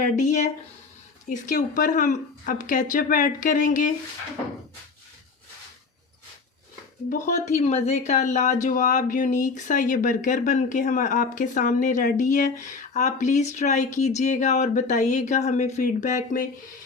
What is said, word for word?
Ready है। इसके ऊपर हम अब केचप ऐड करेंगे। बहुत ही मज़े का लाजवाब यूनिक सा ये बर्गर बन के हम आपके सामने रेडी है। आप प्लीज़ ट्राई कीजिएगा और बताइएगा हमें फ़ीडबैक में।